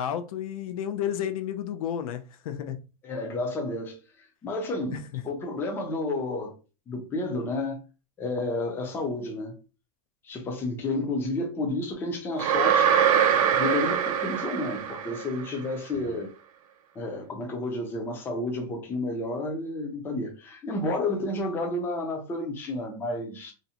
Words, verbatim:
alto e nenhum deles é inimigo do gol, né? É, graças a Deus. Mas assim, o problema do, do Pedro, né, é, é saúde, né? Tipo assim, que inclusive é por isso que a gente tem a sorte de ele não ter Flamengo, porque se ele tivesse, é, como é que eu vou dizer, uma saúde um pouquinho melhor, ele não estaria. Embora ele tenha jogado na, na Fiorentina, mas